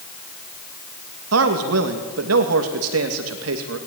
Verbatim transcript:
Thar was willing, but no horse could stand such a pace for